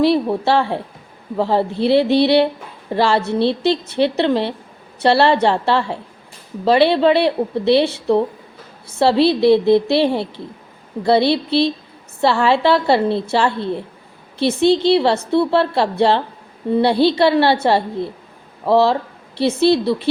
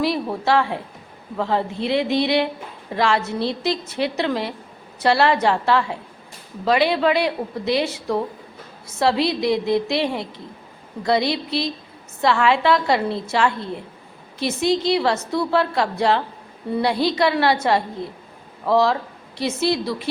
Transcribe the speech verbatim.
में होता है वह धीरे धीरे राजनीतिक क्षेत्र में चला जाता है। बड़े बड़े उपदेश तो सभी दे देते हैं कि गरीब की सहायता करनी चाहिए, किसी की वस्तु पर कब्जा नहीं करना चाहिए और किसी दुखी